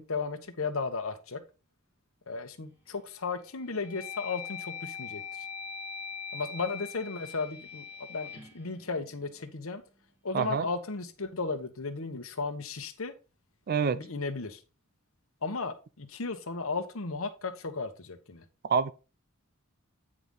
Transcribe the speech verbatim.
devam edecek veya daha da artacak. Ee, şimdi çok sakin bile geçse altın çok düşmeyecektir. Bana deseydim mesela bir, ben bir iki ay içinde çekeceğim. O zaman Aha. altın riskleri de olabilirdi. Dediğim gibi şu an bir şişti. Evet. Bir inebilir. Ama iki yıl sonra altın muhakkak çok artacak yine. Abi